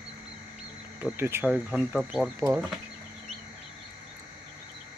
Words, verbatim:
প্রতি ছয় ঘন্টা পর পর